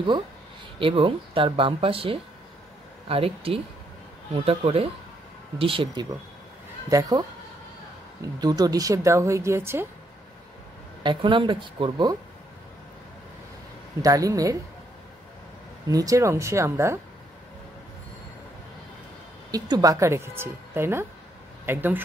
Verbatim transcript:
এবং তার বাম পাশে আরেকটি মোটা করে ডি শেপ দিব। দেখো দুটো ডি শেপ দেওয়া হয়ে গিয়েছে। এখন আমরা কি করব, ডালিমের নিচের অংশে আমরা একটু বাঁকা রেখেছি, তাই না? একদম